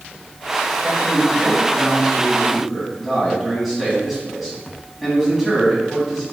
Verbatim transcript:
John Lee Cooper died during a stay at this place, and was interred at Fort